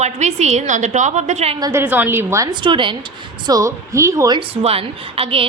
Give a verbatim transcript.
what we see is on the top of the triangle there is only one student, so he holds one. Again